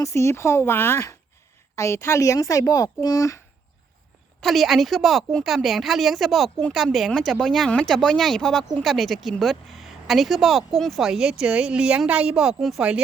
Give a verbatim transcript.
สีเพราะว่าไอ้ถ้าเลี้ยงใส่บ่อกุ้งถ้าเลี้ยงอันนี้คือบ่อกุ้งกามแดงถ้าเลี้ยงใส่บ่อกุ้งกามแดงมันจะบ่ยั่งมันจะบ่ใหญ่เพราะว่ากุ้งกามแดงจะกินเบิดอันนี้คือบ่อกุ้งฝอยเย่เจยเลี้ยงได้บ่อกุ้งฝอย